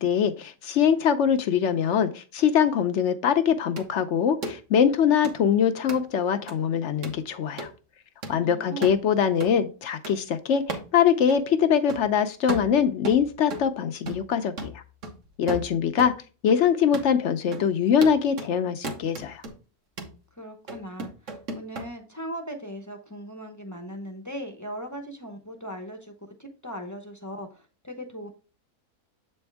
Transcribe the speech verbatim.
네, 시행착오를 줄이려면 시장 검증을 빠르게 반복하고 멘토나 동료 창업자와 경험을 나누는 게 좋아요. 완벽한 계획보다는 작게 시작해 빠르게 피드백을 받아 수정하는 린 스타트업 방식이 효과적이에요. 이런 준비가 예상치 못한 변수에도 유연하게 대응할 수 있게 해줘요. 그렇구나. 오늘 창업에 대해서 궁금한 게 많았는데 여러 가지 정보도 알려주고 팁도 알려줘서 되게 도움이